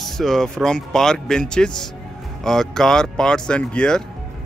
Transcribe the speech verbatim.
uh, from park benches, uh, car parts and gear.